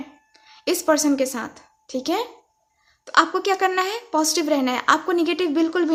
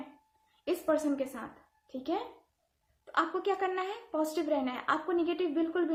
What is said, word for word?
इस पर्सन के साथ, ठीक है। तो आपको क्या करना है, पॉजिटिव रहना है, आपको निगेटिव बिल्कुल भी